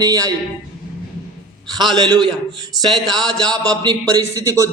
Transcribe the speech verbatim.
नहीं आई। हालेलुया। शायद आज आप अपनी परिस्थिति को